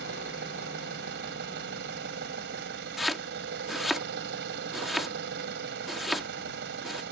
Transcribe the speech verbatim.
(no speech)